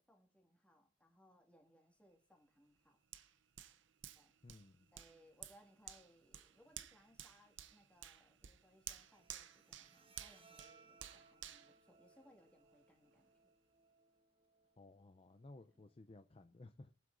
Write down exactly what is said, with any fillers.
宋俊浩，然后演员是宋康昊。对，嗯，所以我觉得你可以，如果你喜欢杀那个，比如说一些犯罪事件的话，杀人回忆我觉得还蛮不错，也是会有点回甘的感觉。哦哦哦，那我我是一定要看的。